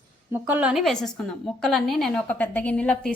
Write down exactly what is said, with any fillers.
ముక్కల్లోని వేసేసుకుందాం. ముక్కలన్నీ నేను ఒక పెద్ద గిన్నెలోకి తీసి